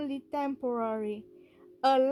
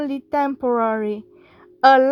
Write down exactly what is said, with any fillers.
temporary. A